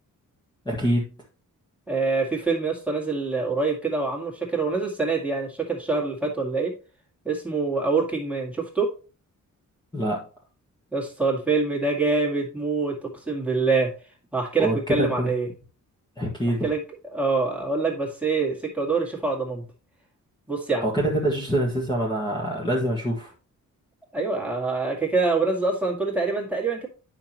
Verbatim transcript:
اكيد. آه في فيلم يا اسطى نازل قريب كده وعامله، مش فاكر هو نازل السنه دي يعني، مش فاكر الشهر اللي فات ولا ايه. اسمه A Working Man، شفته؟ لا. يا اسطى الفيلم ده جامد موت اقسم بالله. هحكي لك هو كده بيتكلم عن كده ايه. احكي احكي لك، اه اقول لك بس ايه، سكه ودوري شوف على ضمانتي. بص يا هو عم. كده كده جيسون اساسا، انا لازم اشوف. ايوه آه، كده كده ونزل اصلا كل تقريبا تقريبا كده